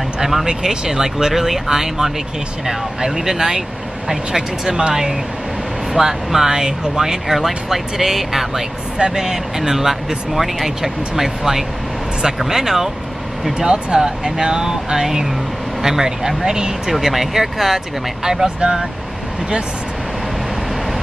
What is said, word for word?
I'm on vacation, like literally I'm on vacation now. I leave tonight. I checked into my flat, my Hawaiian airline flight today at like seven, and then la this morning I checked into my flight to Sacramento through Delta, and now I'm I'm ready. I'm ready to go get my hair cut, to get my eyebrows done, to just